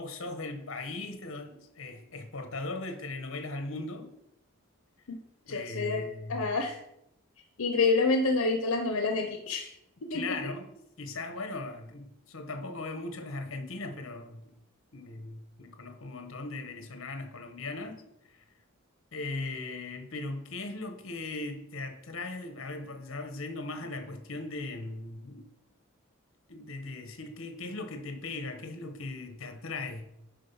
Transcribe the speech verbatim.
Vos sos del país de los- eh, exportador de telenovelas al mundo. Yo sé, Eh, ah, increíblemente no he visto las novelas de aquí. claro, quizás, bueno, yo tampoco veo mucho las argentinas, pero me, me conozco un montón de venezolanas, colombianas. Eh, pero ¿qué es lo que te atrae? A ver, porque ya yendo más a la cuestión de, de, de decir qué, qué es lo que te pega, qué es lo que te atrae.